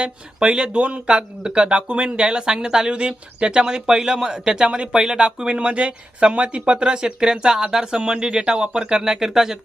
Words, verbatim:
पहिले दोन डॉक्युमेंट द्यायला सांगण्यात आले होते। त्याच्यामध्ये पहिलं त्याच्यामध्ये पहिलं डॉक्युमेंट म्हणजे संमतीपत्र, शेतकऱ्यांचा आधार संबंधी डेटा वापर करण्याकरिता